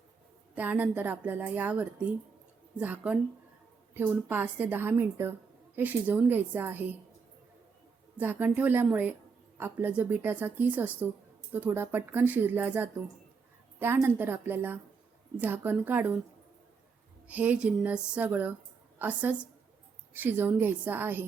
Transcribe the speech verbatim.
त्यानंतर आपल्याला यावरती झाकण ठेवून पाच ते दहा मिनटं हे शिजवून घ्यायचं आहे। झाकण ठेवल्यामुळे आपला जो बिटाचा किस असतो तो थोडा पटकन शिजला जातो। त्यानंतर आपल्याला झाकण काढून हे जिन्नस सगळं असंच शिजवून घ्यायचं आहे।